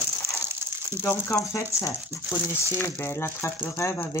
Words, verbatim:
Donc, en fait, ça, vous connaissez ben, l'attrape-rêve avec